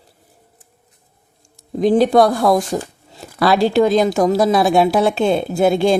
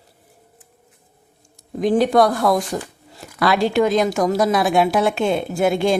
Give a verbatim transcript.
విండిపాగ్ house auditorium తొమ్మిదిన్నర గంటలకే జరిగే